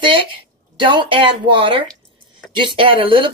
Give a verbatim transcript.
thick, don't add water. Just add a little